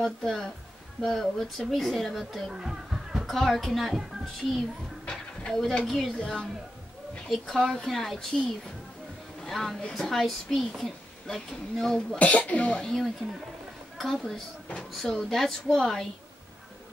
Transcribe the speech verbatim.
About the, but what Sabri said about the, the car cannot achieve uh, without gears. Um, a car cannot achieve um, its high speed, can, like no no human can accomplish. So that's why